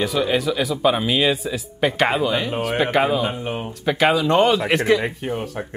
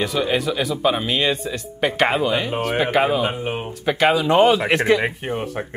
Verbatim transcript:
Eso, eso, eso para mí es, es pecado, ¿eh? Es pepécalo, pecado. Es pecado. No, sacrilegio, es que...